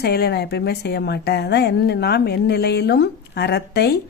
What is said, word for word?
செயலை நான் எப்பயுமே செய்ய மாட்டேன். அதான் என் நாம் என் நிலையிலும் அறத்தை